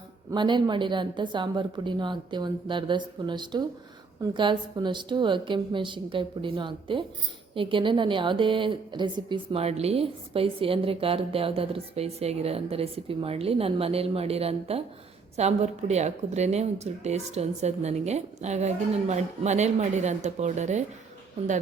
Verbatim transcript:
ಮನೇಲಿ ಮಾಡಿರೋಂಥ ಸಾಂಬಾರು ಪುಡಿನೂ ಹಾಕ್ತೆ, ಒಂದು ಅರ್ಧ ಸ್ಪೂನಷ್ಟು, ಒಂದು ಕಾಲು ಸ್ಪೂನಷ್ಟು ಕೆಂಪು ಮೆಣಸಿನ್ಕಾಯಿ ಪುಡಿನೂ ಹಾಕ್ತೆ. ಏಕೆಂದರೆ ನಾನು ಯಾವುದೇ ರೆಸಿಪೀಸ್ ಮಾಡಲಿ, ಸ್ಪೈಸಿ ಅಂದರೆ ಖಾರದ ಯಾವುದಾದ್ರೂ ಸ್ಪೈಸಿಯಾಗಿರೋ ಅಂಥ ರೆಸಿಪಿ ಮಾಡಲಿ, ನಾನು ಮನೇಲಿ ಮಾಡಿರೋಂಥ ಸಾಂಬಾರು ಪುಡಿ ಹಾಕಿದ್ರೇ ಒಂಚೂರು ಟೇಸ್ಟ್ ಅನ್ಸೋದು ನನಗೆ. ಹಾಗಾಗಿ ನಾನು ಮಾಡಿ ಮನೇಲಿ ಮಾಡಿರೋಂಥ ಪೌಡರೇ ಒಂದು